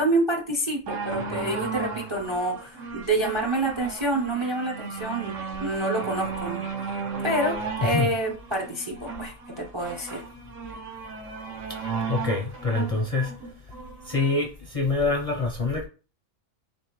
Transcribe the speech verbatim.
También participo, pero te digo y te repito, no, de llamarme la atención, no me llama la atención, no lo conozco, pero eh, participo, pues, ¿qué te puedo decir? Ok, pero entonces sí, sí me das la razón de